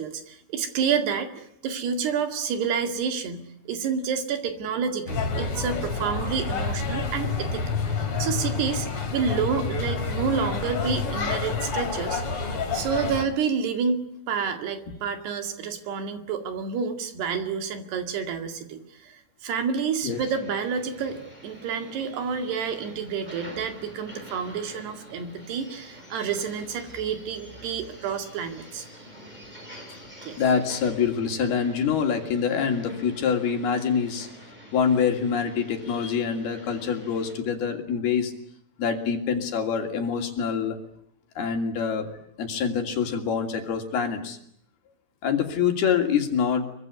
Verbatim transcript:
It's clear that the future of civilization isn't just a technological, it's a profoundly emotional and ethical. So cities will lo- like no longer be inherent structures. So they'll be living pa- like partners responding to our moods, values, and culture diversity. Families, Yes. whether biological, implantary, or A I integrated, that become the foundation of empathy, uh, resonance, and creativity across planets. Yes. That's uh, beautifully said. And you know, like in the end, the future we imagine is one where humanity, technology, and uh, culture grows together in ways that deepens our emotional and uh, and strengthens social bonds across planets. And the future is not